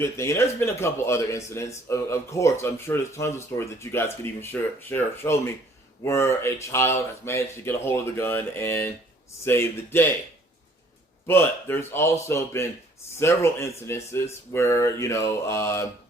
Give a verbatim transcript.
good thing. And there's been a couple other incidents. Of, of course, I'm sure there's tons of stories that you guys could even share, share or show me where a child has managed to get a hold of the gun and save the day. But there's also been several incidences where, you know, uh,